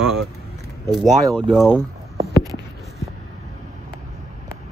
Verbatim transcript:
uh, a while ago.